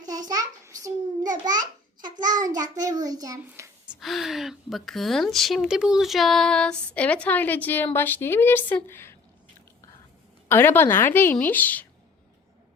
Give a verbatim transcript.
Arkadaşlar şimdi ben saklı oyuncakları bulacağım. Bakın şimdi bulacağız. Evet Aylacığım, başlayabilirsin. Araba neredeymiş?